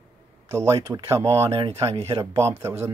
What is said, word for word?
the light would come on anytime you hit a bump that was a